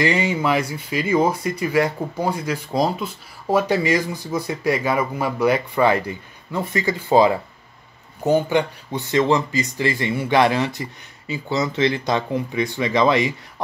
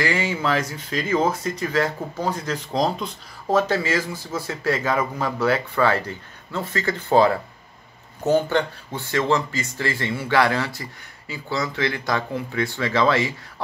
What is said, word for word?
bem mais inferior se tiver cupons de descontos ou até mesmo se você pegar alguma Black Friday. Não fica de fora. Compra o seu One Piece três em um, garante enquanto ele está com um preço legal aí.